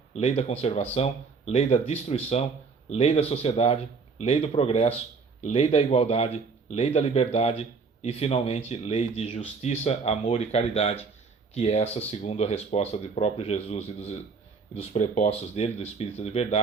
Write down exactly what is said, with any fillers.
lei da conservação, lei da destruição, lei da sociedade, lei do progresso, lei da igualdade, lei da liberdade e, finalmente, lei de justiça, amor e caridade, que é essa, segundo a resposta do próprio Jesus e dos, e dos prepostos dele, do Espírito de verdade,